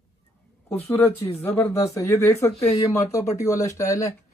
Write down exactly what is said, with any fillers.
खूबसूरत चीज, जबरदस्त है। ये देख सकते हैं, ये माथा पट्टी वाला स्टाइल है।